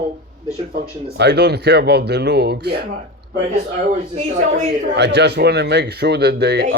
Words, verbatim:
they should function the same. I don't care about the looks. Yeah, right. But I just I always just He's always I just want to make sure that they